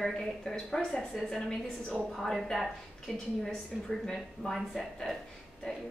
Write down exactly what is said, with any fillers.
interrogate those processes. And I mean, this is all part of that continuous improvement mindset that, that you